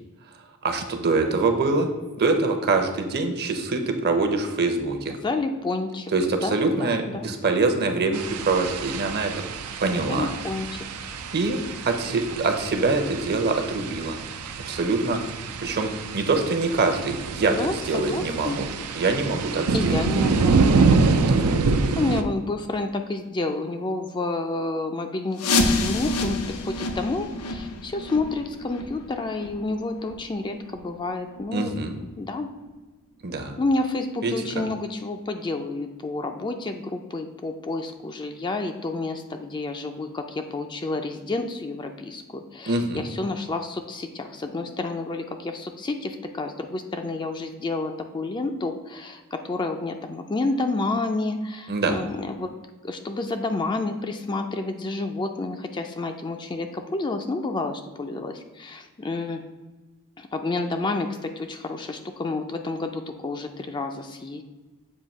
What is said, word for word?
А что до этого было? До этого каждый день часы ты проводишь в "Фейсбуке". То Залипончик. есть абсолютное Да-да-да. бесполезное времяпрепровождение. Она это поняла Залипончик. и от се от себя это дело отрубила. Абсолютно. Причем не то, что не каждый. Я так Да, сделать не согласна. могу. Я не могу так И я сделать. не могу. У меня вон бойфренд так и сделал. У него в э, мобильнике ничего нет, он приходит домой, все смотрит с компьютера, и у него это очень редко бывает. Ну, Мгм. да. Да. Ну, у меня в "Фейсбуке" Видите очень как? много чего по делу: и по работе группы, и по поиску жилья, и то место, где я живу, и как я получила резиденцию европейскую. Я Мгм. все нашла в соцсетях. С одной стороны, вроде как я в соцсети втыкаю, с другой стороны, я уже сделала такую ленту, которая у меня там обмен домами, Да. м, вот, чтобы за домами присматривать, за животными, хотя я сама этим очень редко пользовалась, но бывало, что пользовалась. М, Обмен домами, кстати, очень хорошая штука. Мы вот в этом году только уже три раза съездили.